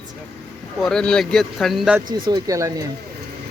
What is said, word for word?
पोरांनी लगेच थंडाची सोय केला नाही.